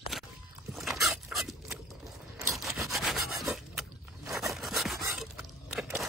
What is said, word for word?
(no speech)